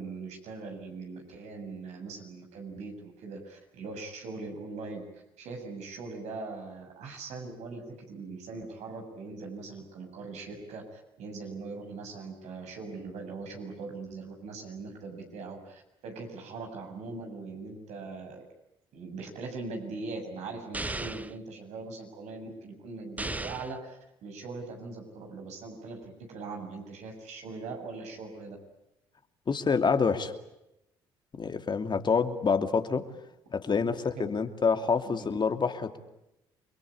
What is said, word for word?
إنه يشتغل من مكان مثلا مكان بيته وكده، اللي هو الشغل الاونلاين. شايف ان الشغل ده احسن، ولا فكره ان الانسان يتحرك وينزل مثلا كمقر شركه، ينزل ان هو يروح مثلا كشغل بقى اللي هو شغل حر، ينزل يروح مثلا المكتب بتاعه. فكره الحركه عموما، وان انت باختلاف الماديات، انا عارف ان الشغل اللي انت شغاله مثلا اونلاين ممكن يكون مادياته اعلى من الشغل اللي انت هتنزل تروح له، بس انا بتكلم في الفكره العامه. انت شايف الشغل ده ولا الشغل ده؟ بص، هي القعدة وحشة. يعني فاهم، هتقعد بعد فترة هتلاقي نفسك ان انت حافظ الاربع حيطان.